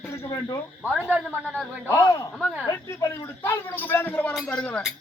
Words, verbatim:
வேண்டும். மனம் தருது மன்னனார் வேண்டும். ஆமாங்க. வெற்றி பலி கொடுத்தால் உனக்கு வேணுங்கிற வரம் தருகிறேன்.